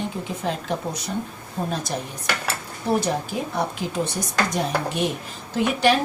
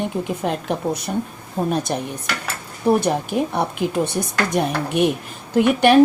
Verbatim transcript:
क्योंकि फ़ैट का पोर्शन होना चाहिए इसमें, तो जाके आप कीटोसिस पे जाएंगे। तो ये टेन